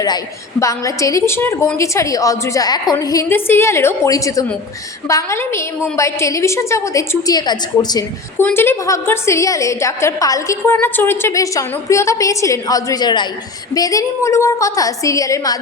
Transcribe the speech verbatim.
রায় বাংলা টেলিভিশনের গণ্ডি ছাড়িয়ে অদ্রিজা এখন হিন্দি সিরিয়ালেরও পরিচিত মুখ। বাঙালি মেয়ে মুম্বাইয়ের টেলিভিশন জগতে চুটিয়ে কাজ করছেন। কুণ্ডলী ভাগ্যর সিরিয়ালে ডাক্তার পালকি খুরানার চরিত্রে বেশ জনপ্রিয়তা পেয়েছিলেন অদ্রিজা রায়। বেদেনী মলুয়ার কথা সিরিয়ালের